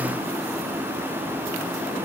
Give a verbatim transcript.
(no speech)